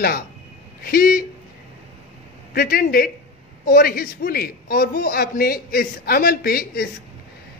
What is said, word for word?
ही pretended और हिजफुली, और वो अपने इस अमल पे, इस